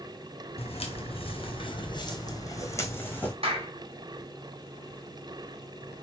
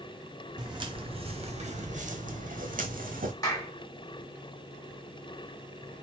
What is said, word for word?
(no speech)